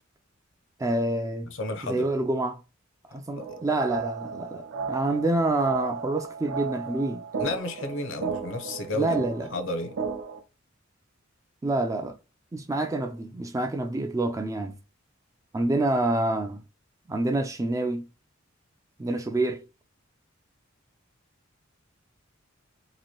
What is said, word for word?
آه حسام زي الحضري. وائل جمعة. حسن، لا لا لا لا لا لا، عندنا حراس كتير جدا حلوين. لا مش حلوين أوي، مش نفس لا جودة لا لا الحضري. لا لا لا، مش معاك انا في دي، مش معاك انا في دي اطلاقا يعني. عندنا عندنا الشناوي، عندنا شوبير.